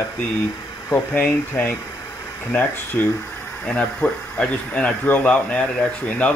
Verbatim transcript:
that the propane tank connects to, and I put I just and I drilled out and added actually another